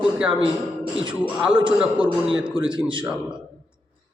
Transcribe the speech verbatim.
সম্পর্কে আমি কিছু আলোচনা করব নিয়ত করেছি ইনশাআল্লাহ।